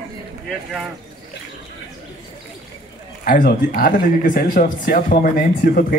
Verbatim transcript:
Also die adelige Gesellschaft sehr prominent hier vertreten.